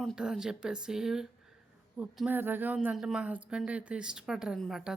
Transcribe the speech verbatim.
ఉంటుందని చెప్పేసి ఉప్మా ఎర్రగా ఉందంటే మా హస్బెండ్ అయితే ఇష్టపడరు అనమాట.